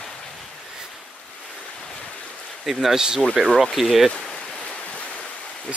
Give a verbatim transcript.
Even though this is all a bit rocky here,